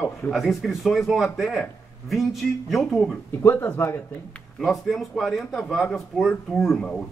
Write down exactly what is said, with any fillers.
As inscrições vão até vinte de outubro. E quantas vagas tem? Nós temos quarenta vagas por turma.